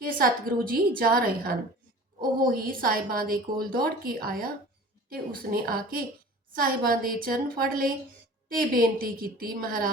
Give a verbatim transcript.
ਕਿ ਸਤਿਗੁਰੂ ਜੀ ਜਾ ਰਹੇ ਹਨ। ਉਹ ਹੀ ਸਾਹਿਬਾਂ ਦੇ ਕੋਲ ਦੌੜ ਕੇ ਆਇਆ ਤੇ ਉਸਨੇ ਆ ਕੇ ਸਾਹਿਬਾਂ ਦੇ ਚਰਨ ਫੜ ਲਏ ਤੇ ਬੇਨਤੀ ਕੀਤੀ, ਮਹਾਰਾਜ